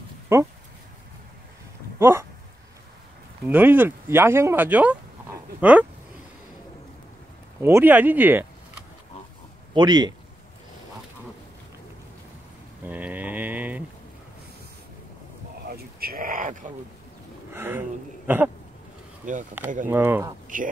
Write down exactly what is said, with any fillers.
어? 어? 너희들 야생 맞아? 어? 오리 아니지? 오리. 에이. 아주 캬 하고 내가 가까이 가니까 어.